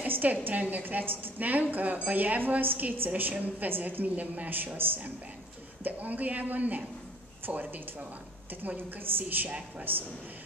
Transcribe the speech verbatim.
Ezt tényleg trendnek látszik. Nálunk a, a Java az kétszeresen vezet minden mással szemben. De Angliában nem. Fordítva van. Tehát mondjuk a C-sharp az.